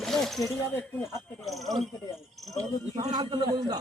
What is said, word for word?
কেটে যাবে একটু হাত কেটে যাবে কেটে যাবে